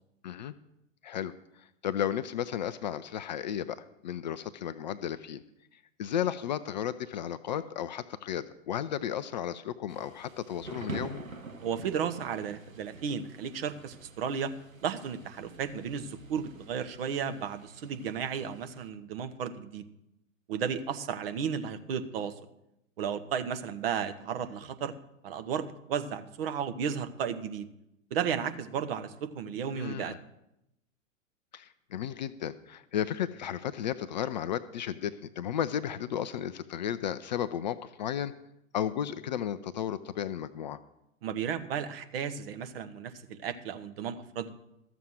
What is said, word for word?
اهم، حلو. طب لو نفسي مثلًا أسمع أمثلة حقيقية بقى من دراسات لمجموعات دلافين، إزاي ألاحظوا بقى التغيرات دي في العلاقات أو حتى القيادة؟ وهل ده بيأثر على سلوكهم أو حتى تواصلهم اليومي؟ هو في دراسة على دلف دلافين خليج شركس في أستراليا لاحظوا إن التحالفات ما بين الذكور بتتغير شوية بعد الصيد الجماعي أو مثلًا انضمام فرد جديد، وده بيأثر على مين اللي هيقود التواصل، ولو القائد مثلًا بقى اتعرض لخطر فالأدوار بتتوزع بسرعة وبيظهر قائد جديد، وده بينعكس برضه على سلوكهم اليومي إمم، وبيئتهم. جميل جدًا. هي فكرة التحالفات اللي هي بتتغير مع الوقت دي شدتني. طب هم إزاي بيحددوا أصلًا إذا التغيير ده سببه موقف معين أو جزء كده من التطور الطبيعي للمجموعة؟ هما بيراقبوا بقى الأحداث زي مثلًا منافسة الأكل أو انضمام أفراد